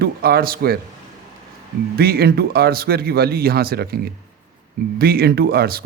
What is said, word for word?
to are square, B into are square की value यहाँ से रखेंगे, बी इंटू आर स्क्वायर